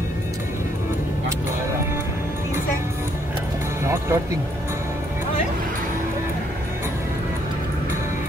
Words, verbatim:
Insect. Not touching.